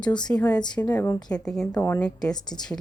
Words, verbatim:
Juicy হয়েছিল এবং খেতে কিন্তু অনেক টেস্টি ছিল।